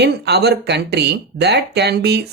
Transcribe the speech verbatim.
in our country that can be